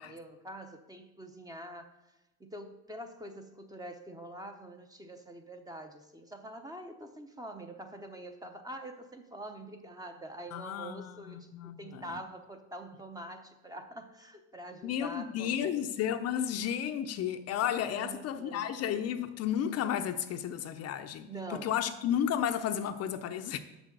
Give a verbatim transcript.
Aí eu, no caso, tenho que cozinhar. Então, pelas coisas culturais que rolavam, eu não tive essa liberdade, assim. Eu só falava, ah, eu tô sem fome. No café da manhã eu ficava, ah, eu tô sem fome, obrigada. Aí no almoço eu tipo, Ah, tentava cortar um tomate para para ajudar meu a Deus do comer. céu, mas gente, é, olha, essa tua Uhum. viagem aí, tu nunca mais vai te esquecer dessa viagem. Porque eu Não. acho que tu nunca mais vai fazer uma coisa parecida.